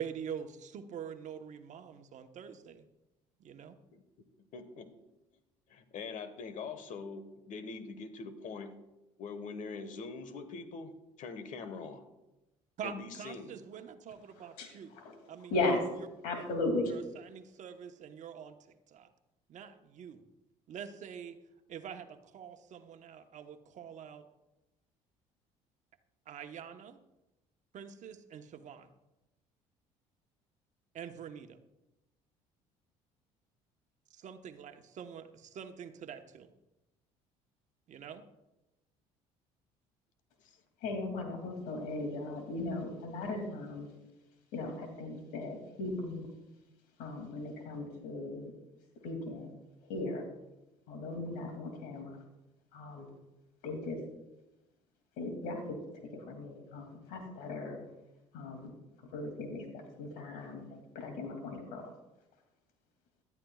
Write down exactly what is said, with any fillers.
Radio Super Notary Moms on Thursday, you know? And I think also they need to get to the point where when they're in Zooms with people, turn your camera on. Com Constance, we're not talking about you. I mean, yes, you're, absolutely. You're a signing service and you're on TikTok, not you. Let's say if I had to call someone out, I would call out Ayana, Princess, and Siobhan, and Vernita. Something like someone, something to that tune. You know? Hey, I want to also add, y'all, you know, a lot of times, you know, I think that people, um, when it comes to speaking here, although we're not on camera, um, they just, y'all can take it from me. Um, I stutter, um, words get mixed up sometimes, but I get my point across.